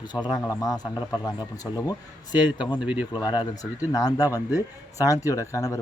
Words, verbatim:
சொல்கிறாங்களாம்மா, சங்கடப்படுறாங்க அப்படின்னு சொல்லவும், சரி தவங்க இந்த வீடியோக்குள்ளே வராதுன்னு சொல்லிட்டு நான் தான் வந்து சாந்தியோட கணவர்